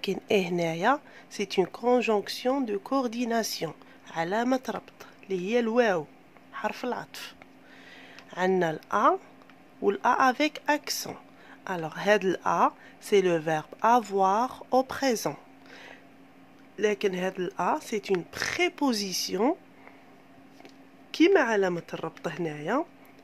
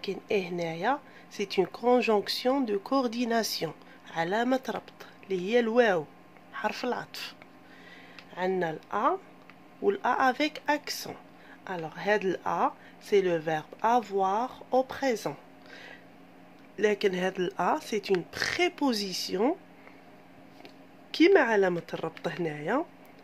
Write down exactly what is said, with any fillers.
لكن هنايا c'est une conjonction de coordination علامة ربط اللي هي الواو حرف العطف. عندنا الأ والأ avec accent. alors هاد الأ c'est le verbe avoir au présent. لكن هاد الأ c'est une préposition كيما علامة الربط هنايا